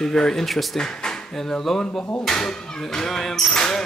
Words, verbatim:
Be very interesting. And uh, lo and behold, look, there I am there.